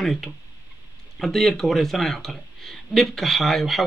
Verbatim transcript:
hadda yarka wareysanaya oo kale dhibka haay waxa